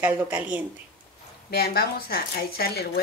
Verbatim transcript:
caldo caliente. Vean, vamos a, a echarle el huevo.